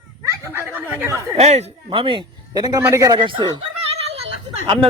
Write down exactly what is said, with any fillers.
এই মামি এটা মানি কারা কাটছে? আপনার